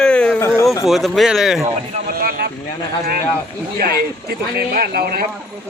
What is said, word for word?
โอ้โหตะเบ้เลยถึงแล้วนะครับถึงแล้วใหญ่ที่สุดในบ้านเรานะครับ